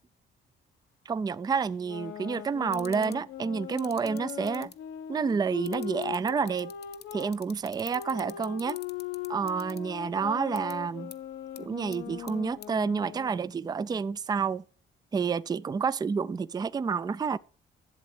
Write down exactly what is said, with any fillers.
Công nhận khá là nhiều, kiểu như là, cái màu lên á, em nhìn cái môi em nó sẽ nó lì, nó dạ, nó rất là đẹp, thì em cũng sẽ có thể cân nhắc. Ờ, nhà đó là của nhà gì chị không nhớ tên, nhưng mà chắc là để chị gởi cho em sau. Thì, à, chị cũng có sử dụng thì chị thấy cái màu nó khá là